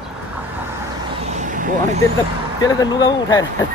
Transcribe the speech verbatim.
त्यसले त त्यसले त लुगा पनि उठाएर